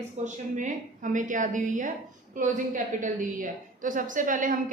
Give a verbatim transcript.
इस क्वेश्चन में हमें क्या दी हुई है, क्लोजिंग कैपिटल दी हुई है। तो सबसे पहले हम